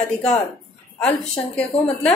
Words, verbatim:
अधिकार। अल्पसंख्यकों मतलब